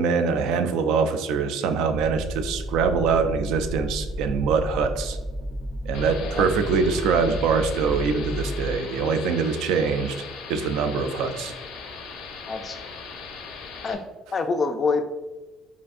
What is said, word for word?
Man and a handful of officers somehow managed to scrabble out an existence in mud huts. And that perfectly describes Barstow even to this day. The only thing that has changed is the number of huts. I, I will avoid